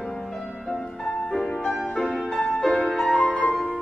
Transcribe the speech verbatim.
(no speech)